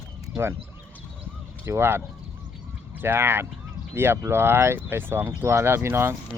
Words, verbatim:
ส่วนจวดจาดเรียบร้อยไปสองตัวแล้วพี่น้อง